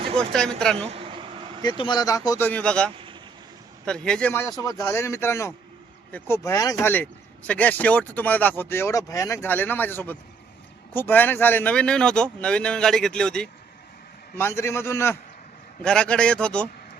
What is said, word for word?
गोष्ट आहे मित्रांनो, ते तुम्हाला दाखवतो मी बघा. तर हे जे माझ्यासोबत झाले ना मित्रांनो, हे खूप भयानक झाले. सगळ्यात शेवटचं तुम्हाला दाखवतो. एवढं भयानक झाले ना माझ्यासोबत, खूप भयानक झाले. नवीन नवीन होतो, नवीन नवीन गाडी घेतली होती. मांजरीमधून घराकडे येत होतो